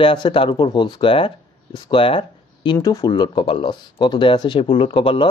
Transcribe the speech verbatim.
আছে তার উপর whole square square into full load copper loss. কত দেওয়া আছে সেই ফুল লোড কপার লস?